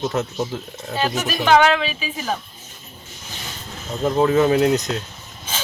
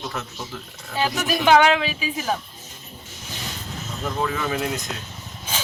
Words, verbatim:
কোথায় কত এতদিন বাবার বাড়িতেই ছিলাম। আপনার পরিবার মেনে নিছে?